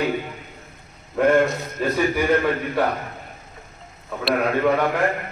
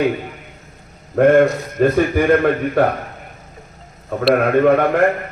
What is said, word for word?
मैं जैसे तेरे में जीता अपना रानीवाड़ा में